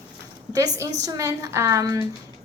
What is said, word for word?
This instrument um,